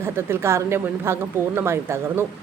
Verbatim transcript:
ഘട്ടത്തിൽ കാറിന്റെ മുൻഭാഗം പൂർണ്ണമായും തകർന്നു.